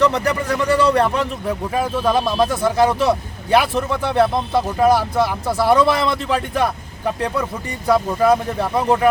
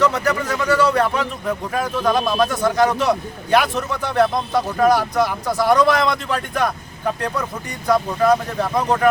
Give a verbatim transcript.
जो मध्य प्रदेशमध्ये जो व्यापार घोटाळा जो झाला मामाचं सरकार होतं या स्वरूपाचा व्यापारचा घोटाळा आमचा आमचा असा आरोप आहे आम आदमी पार्टीचा का पेपर फुटीचा घोटाळा म्हणजे व्यापार घोटाळा